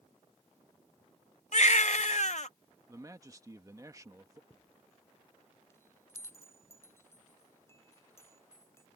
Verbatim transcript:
The majesty of the national authority.